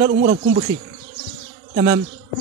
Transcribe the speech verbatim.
الامور هتكون بخير. تمام.